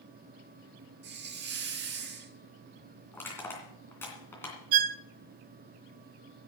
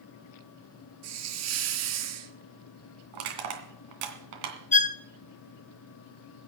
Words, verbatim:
(no speech)